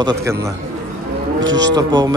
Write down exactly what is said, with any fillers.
Otat kendine. Üçüncü topu